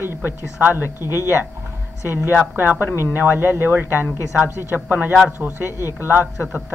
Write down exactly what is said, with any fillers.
पच्चीस साल रखी गई है। सैलरी आपको यहाँ पर मिलने वाली है लेवल टेन के हिसाब से छप्पन हजार सौ से एक लाख सतहत्तर